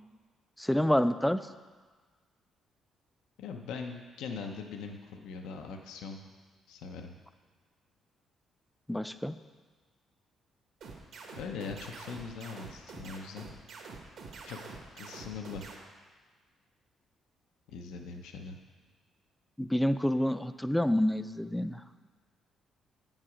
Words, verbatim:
Senin var mı tarz? Ya ben genelde bilim kurgu ya da aksiyon severim. Başka? Öyle ya, çok fazla izlememezsin, o yüzden çok sınırlı izlediğim şeyler. Bilim kurgu hatırlıyor musun ne izlediğini?